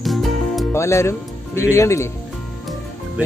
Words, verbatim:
എല്ലാവരും വീഡിയോ കണ്ടില്ലേ?